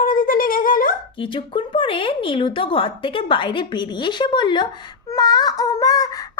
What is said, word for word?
দিতে লেগে গেল। কিছুক্ষণ পরে নীলু তো ঘর থেকে বাইরে বেরিয়ে এসে বলল, মা ও মা